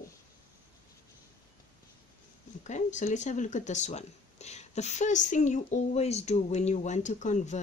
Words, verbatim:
Okay, so let's have a look at this one. The first thing you always do when you want to convert